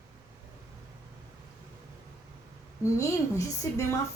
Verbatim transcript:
Menino, recebi uma